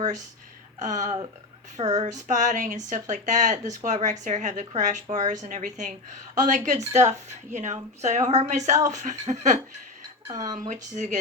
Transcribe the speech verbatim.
course, uh, for spotting and stuff like that. The squad racks there have the crash bars and everything. All that good stuff, you know, so I don't hurt myself, um, which is a good